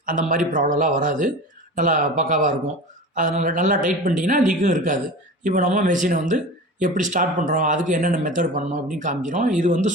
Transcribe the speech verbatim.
அந்த மாதிரி ப்ராப்ளம்லாம் வராது, நல்லா பக்காவாக இருக்கும். அதனால் நல்லா டைட் பண்ணிட்டீங்கன்னா லீக்கும் இருக்காது. இப்போ நம்ம மெஷினை வந்து எப்படி ஸ்டார்ட் பண்ணுறோம், அதுக்கு என்னென்ன மெத்தட் பண்ணணும் அப்படின்னு காமிக்கிறோம். இது வந்து